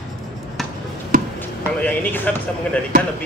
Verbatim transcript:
Kalau yang ini kita bisa mengendalikan lebih